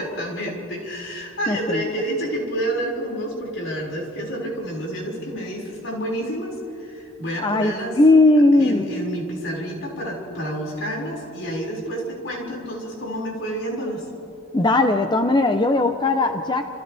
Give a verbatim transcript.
Exactamente. Ay, Andrea, qué dicha que pude hablar con vos, porque la verdad es que esas recomendaciones que me diste están buenísimas. Voy a Ay, ponerlas en, sí. en mi pizarrita para, para buscarlas y ahí después te cuento entonces cómo me fue viéndolas. Dale, de todas maneras, yo voy a buscar a Jack